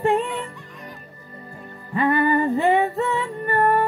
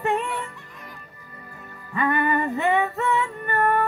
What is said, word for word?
I've ever known.